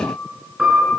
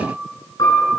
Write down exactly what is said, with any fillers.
(no speech)